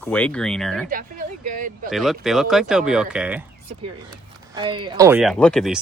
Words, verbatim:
way greener. They're definitely good, but they like look they look like they'll be okay. Superior. I, I oh yeah, like, look at these